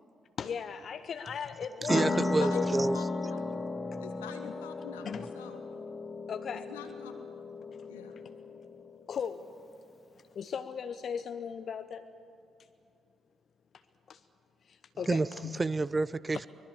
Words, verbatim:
Yeah, I can. I it yes, it will, Jules. Okay. Cool. Was someone going to say something about that? Okay. I'm going to send you a verification.